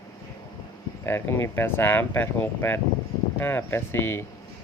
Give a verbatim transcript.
แปดก็มีแปดสาม แปดหก แปดห้า แปดสี่